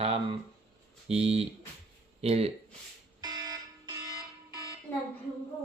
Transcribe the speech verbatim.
삼, 이, 일.